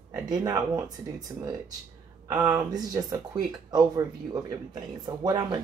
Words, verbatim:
I did not want to do too much. Um, this is just a quick overview of everything. So what I'm going